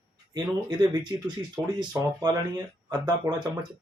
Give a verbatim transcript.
ਇਹਨੂੰ ਇਹਦੇ ਵਿੱਚ ਹੀ ਤੁਸੀਂ ਥੋੜੀ ਜਿਹੀ ਸੌਂਫ ਪਾ ਲੈਣੀ ਹੈ, ਅੱਧਾ ਪੌਣਾ ਚਮਚ,